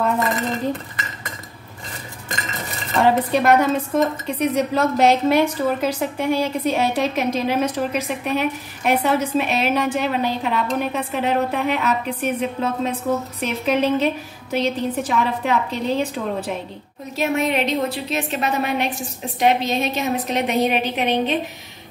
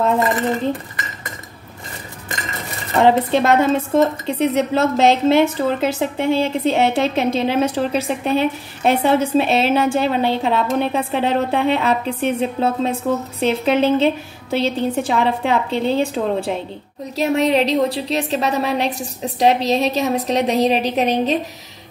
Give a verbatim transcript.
आवाज़ आ रही होगी। और अब इसके बाद हम इसको किसी जिपलॉक बैग में स्टोर कर सकते हैं या किसी एयरटाइट कंटेनर में स्टोर कर सकते हैं, ऐसा हो जिसमें एयर ना जाए, वरना ये ख़राब होने का इसका डर होता है। आप किसी जिपलॉक में इसको सेव कर लेंगे तो ये तीन से चार हफ्ते आपके लिए ये स्टोर हो जाएगी। खुल के हमारी रेडी हो चुकी है। इसके बाद हमारा नेक्स्ट स्टेप ये है कि हम इसके लिए दही रेडी करेंगे।